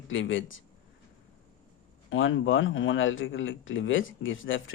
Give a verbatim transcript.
cleavage. One bond homodialectrical cleavage gives the